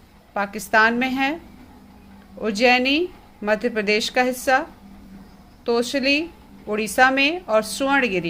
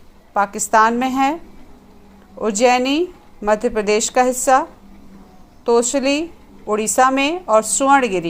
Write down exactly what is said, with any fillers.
पाकिस्तान में है। उज्जैनी मध्य प्रदेश का हिस्सा, तोसली उड़ीसा में और सुवर्णगिरी